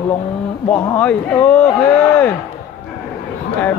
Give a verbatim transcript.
ลงบอลโอเคแอม